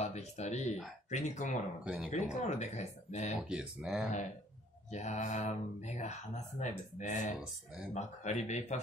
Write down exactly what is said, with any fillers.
できたり、はい、クリニックモールも。クリニックモール。クリニックモールでかいですよね。大きいですね。はい。いやー、目が離せないですね。そうですね。幕張ベイパー